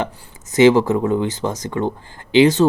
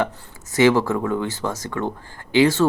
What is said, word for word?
ಸೇವಕರುಗಳು, ವಿಶ್ವಾಸಿಗಳು ಯೇಸು